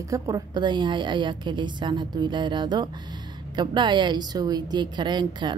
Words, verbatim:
ka qurux badan yahay ayaa kaleysaan haduu ila iraado gabdha ayaa isoo weydiiyay kareenka